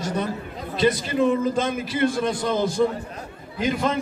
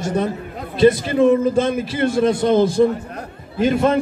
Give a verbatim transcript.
Keskin Uğurlu'dan iki yüz lira sağ olsun. İrfan